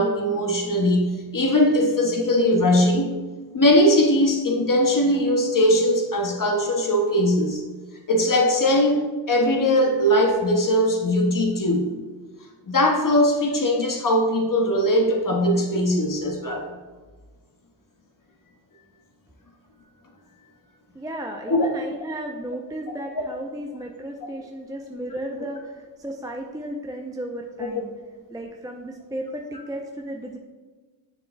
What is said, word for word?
emotionally, even if physically rushing. Many cities intentionally use stations as cultural showcases. It's like saying everyday life deserves beauty too. That philosophy changes how people relate to public spaces as well. Yeah, even I have noticed that how these metro stations just mirror the societal trends over time, like from this paper tickets to the digital